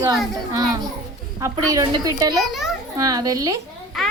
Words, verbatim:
అప్పుడు ఈ రెండు పిట్టలు వెళ్ళి